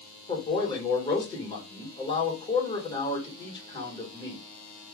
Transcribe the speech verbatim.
For boiling or roasting mutton, allow a quarter of an hour to each pound of meat.